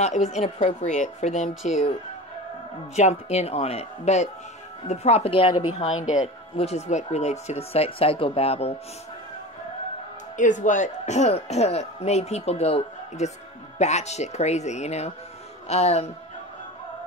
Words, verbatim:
it was inappropriate for them to jump in on it. But the propaganda behind it, which is what relates to the psychobabble, is what made people go just batshit crazy, you know. Um,